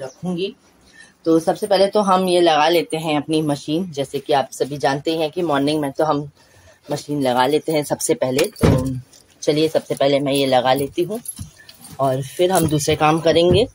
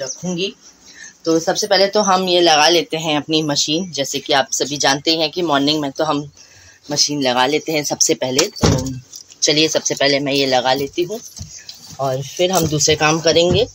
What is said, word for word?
रखूँगी। तो सबसे पहले तो हम ये लगा लेते हैं अपनी मशीन। जैसे कि आप सभी जानते हैं कि मॉर्निंग में तो हम मशीन लगा लेते हैं सबसे पहले। तो चलिए सबसे पहले मैं ये लगा लेती हूँ और फिर हम दूसरे काम करेंगे।